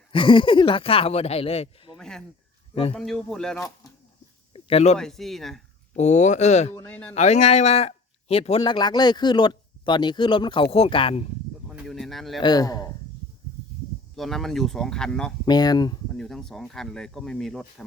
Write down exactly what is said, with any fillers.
ราคาบ่ได้เลยบ่แม่นรถมันอยู่พุ่นแล้วเนาะแกรถซี่นะโอ้เออเอาง่ายๆว่าเหตุผลหลักๆเลยคือรถตอนนี้คือรถมันเข้าโครงการรถมันอยู่ในนั้นแล้วก็ตัวนั้นมันอยู่สองคันเนาะแมนมันอยู่ทั้งสองคันเลยก็ไม่มีรถ